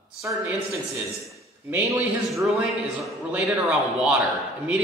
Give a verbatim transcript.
certain instances. Mainly his drooling is related around water. Immediately